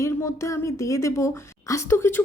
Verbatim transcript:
এর মধ্যে আমি দিয়ে দেব আস্ত কিছু